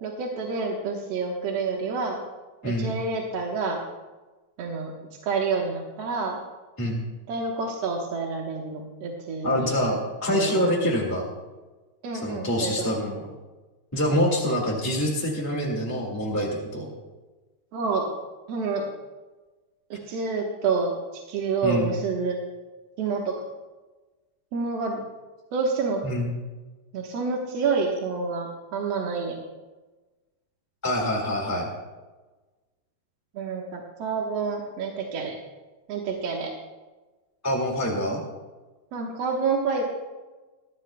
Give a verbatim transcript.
ロケットで物資を送るよりは、宇宙エうん。レベーターが、あの、使えるようになったら、うん。だいぶコストを抑えられるの。宇宙あ、じにゃあ、回収はできるんだ。うんそのうん、投資した分を。じゃあもうちょっとなんか技術的な面での問題ってこと？もう、あの、宇宙と地球をうん。結ぶ紐とか、紐がどうしても、うん。そんな強い紐があんまないやん。はいはいはいはい。なんか、カーボン、何やったっけあれ。何やったっけあれ。カーボンファイバー。まあ、カーボンファイ